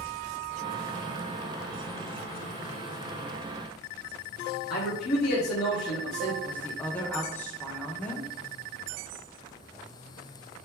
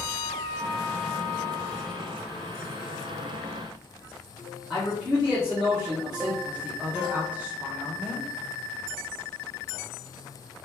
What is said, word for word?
I repudiate the notion of sympathy with the other out to spy on him.